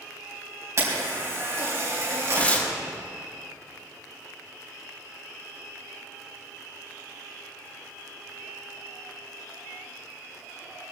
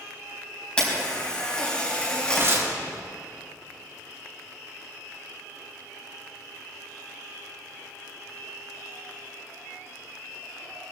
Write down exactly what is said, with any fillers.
(no speech)